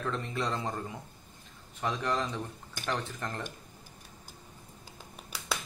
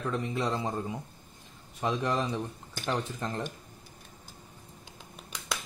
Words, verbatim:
இதோட மிங்கில் வர மாதிரி இருக்கணும். ஸோ அதுக்காக தான் இந்த கரெக்டாக வச்சுருக்காங்களே.